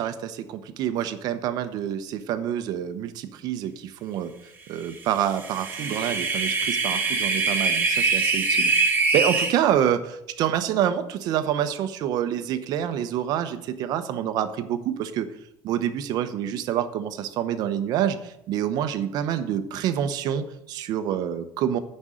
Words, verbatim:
ça reste assez compliqué. Moi, j'ai quand même pas mal de ces fameuses, heu, multiprises qui font, heu heu, para parafoudre là, les fameuses prises parafoudre, j'en ai pas mal, donc ça, c'est assez utile. Beh, en tout cas, heu, je te remercie énormément de toutes ces informations sur, heu, les éclairs, les orages et cetera. Ça m'en aura appris beaucoup parce que, bon, au début, c'est vrai, je voulais juste savoir comment ça se formait dans les nuages, mais au moins j'ai eu pas mal de prévention sur, heu, comment